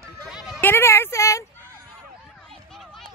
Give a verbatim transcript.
Get it, Harrison.